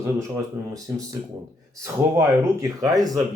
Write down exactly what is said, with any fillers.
Залишалось, по-моєму, сім секунд. Сховай руки, хай заб'є.